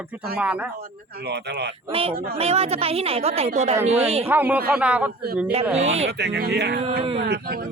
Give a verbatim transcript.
ชุดทำงานนะหล่อตลอดไม่ไม่ว่าจะไปที่ไหนก็แต่งตัวแบบนี้เข้าเมืองเข้านาก็แบบนี้ก็แต่งอย่างนี้